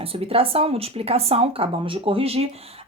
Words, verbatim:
subtração, multiplicação, acabamos de corrigir.